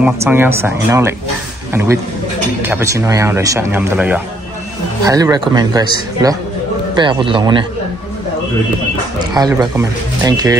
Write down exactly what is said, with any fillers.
我张样散一样嘞 and with cappuccino 样的啥样的了呀 highly recommend guys 了不要不懂我呢 highly recommend thank you